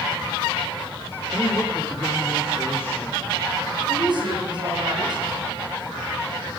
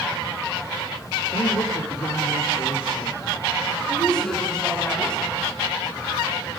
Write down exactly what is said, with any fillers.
Let me look at the ground. It is really all right.